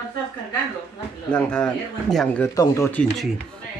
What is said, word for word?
两它两个洞都进去。